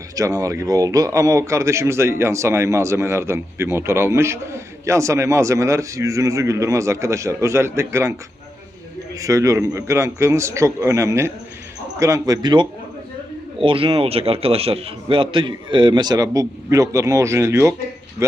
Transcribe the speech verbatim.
canavar gibi oldu. Ama o kardeşimiz de yan sanayi malzemelerden bir motor almış. Yan sanayi malzemeler yüzünüzü güldürmez arkadaşlar. Özellikle Grank. Söylüyorum, Grank'ınız çok önemli. Grank ve blok orijinal olacak arkadaşlar. Veyahut da e, mesela bu blokların orijinali yok.